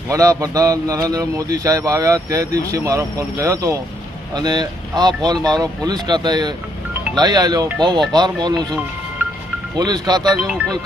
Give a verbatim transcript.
વડાપ્રધાન નરેન્દ્ર મોદી સાહેબ આવ્યા તે દિવસે મારો ફોન ગયો હતો અને આ ફોન મારો પોલીસ ખાતાએ લઈ આવ્યો. બહુ આભાર માનું છું. પોલીસ ખાતા જેવું કોઈ